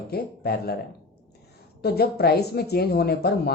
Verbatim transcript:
के पैरेलल है। तो जब प्राइस में चेंज होने पर